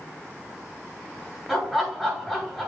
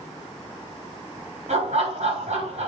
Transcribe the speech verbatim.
(no speech)